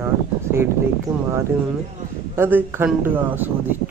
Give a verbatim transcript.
സൈഡിലേക്ക് മാറി നിന്ന് അത് കണ്ട് ആസ്വദിച്ചു.